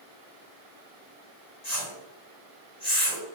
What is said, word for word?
(no speech)